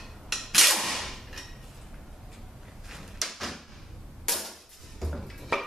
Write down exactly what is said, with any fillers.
(no speech)